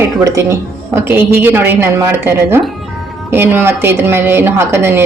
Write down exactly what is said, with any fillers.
ಇಟ್ಬಿಡ್ತೀನಿ. Okay, ಹೀಗೆ ನೋಡಿ ನಾನು ಮಾಡ್ತಾ ಇರೋದು. ಏನು ಮತ್ತೆ ಇದ್ರ ಮೇಲೆ ಏನು ಹಾಕೋದೇನೆ